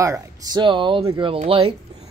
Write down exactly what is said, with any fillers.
Alright, so let me grab a light.